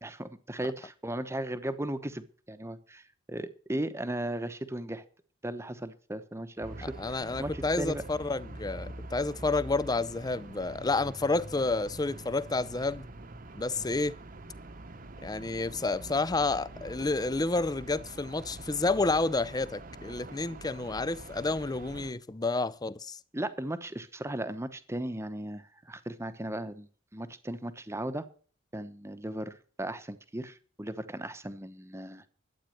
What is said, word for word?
تخيل، هو ما عملش حاجه غير جاب جون وكسب يعني. هو آه، ايه، انا غشيت ونجحت. ده اللي حصل في في الماتش الاول. الشوط انا انا الماتش كنت عايز التاني بقى. اتفرج كنت عايز اتفرج برضه على الذهاب. لا انا اتفرجت، سوري اتفرجت على الذهاب. بس ايه يعني، بص- بصراحة الل- الليفر جت في الماتش في الذهاب والعودة، وحياتك الاتنين كانوا عارف أدائهم الهجومي في الضياع خالص. لا الماتش بصراحه، لا الماتش التاني يعني اختلف معاك هنا بقى. الماتش التاني في ماتش العوده كان الليفر بقى احسن كتير، والليفر كان احسن من